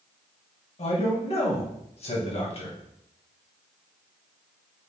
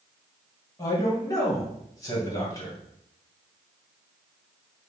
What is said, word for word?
"I don't know," said the Doctor.